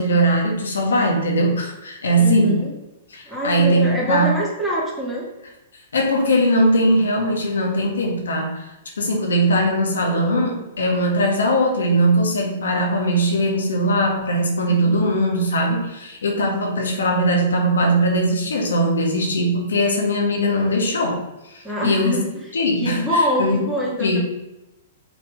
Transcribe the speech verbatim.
Horário, tu só vai, entendeu? É assim. Uhum. Ai, Aí tem que é é bom que é mais estar. prático, né? É porque ele não tem, realmente ele não tem tempo, tá? Tipo assim, quando ele tá ali no salão, é uma atrás da outra, ele não consegue parar pra mexer no celular, pra responder todo mundo, sabe? Eu tava, pra te falar a verdade, eu tava quase pra desistir, eu só não desisti porque essa minha amiga não deixou. Ah, E eu insisti. que bom, que bom. Então, Eu